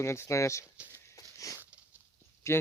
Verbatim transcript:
nie dostaniesz